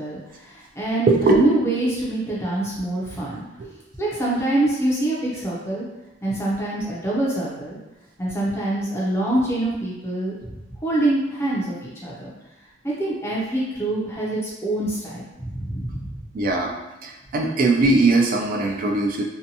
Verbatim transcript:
and new ways to make the dance more fun. Like sometimes you see a big circle, and sometimes a double circle, and sometimes a long chain of people holding hands of each other. I think every group has its own style. Yeah, and every year someone introduces